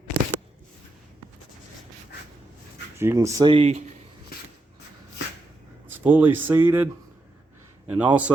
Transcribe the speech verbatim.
As you can see, it's fully seated, and also